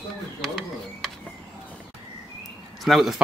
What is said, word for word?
So now with the